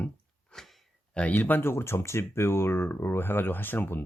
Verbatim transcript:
일반적으로 점집으로 해가지고 하시는 분들